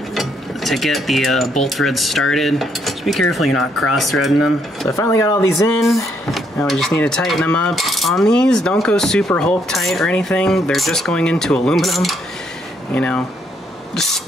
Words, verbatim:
to get the uh, bolt threads started. Just be careful you're not cross-threading them. So I finally got all these in. Now we just need to tighten them up. On these, don't go super Hulk tight or anything. They're just going into aluminum. You know, just